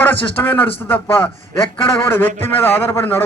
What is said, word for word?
కూడా సిస్టమే నడుస్తుంది తప్ప ఎక్కడ కూడా వ్యక్తి మీద ఆధారపడి నడవ